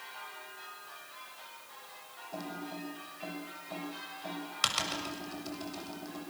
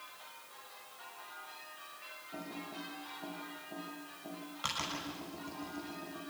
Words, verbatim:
(no speech)